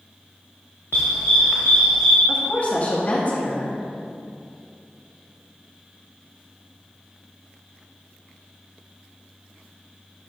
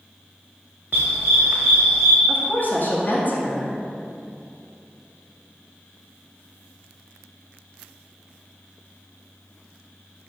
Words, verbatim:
Of course I shall answer.